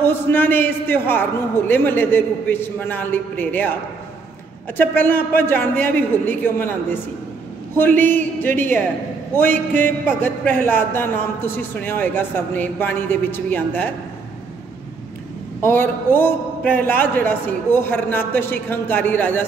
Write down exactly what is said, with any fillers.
उसना ने इस त्यौहार नूं होले महल्ले के रूप में मनाने लई प्रेरिया। अच्छा, पहलां आपां जानते हैं भी होली क्यों मनाते सी। होली जिहड़ी है वो एक भगत प्रहलाद का नाम तुसीं सुनिया होएगा, सब ने बाणी दे विच भी आंदा है। और वो प्रहलाद जिहड़ा सी वो हरनाकश एक हंकारी राजा